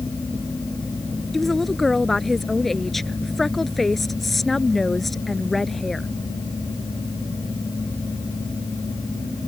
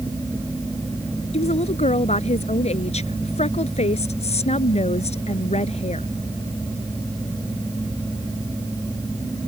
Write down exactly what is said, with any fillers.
He was a little girl about his own age, freckled-faced, snub-nosed, and red hair.